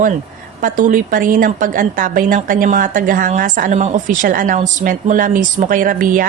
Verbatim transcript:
Patuloy pa rin ang pag-antabay ng kanyang mga tagahanga sa anumang official announcement mula mismo kay Rabia